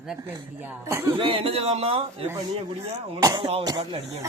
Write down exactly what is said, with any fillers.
என்ன செய்யலாம்னா இப்ப நீங்க குடிங்க உங்களுக்கு நான் ஒரு பாட்டில் அடிக்க